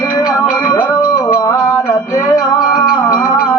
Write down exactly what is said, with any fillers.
આરતે